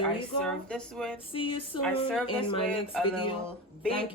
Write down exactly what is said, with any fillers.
I serve this with. See you soon I serve this in my with next video. Big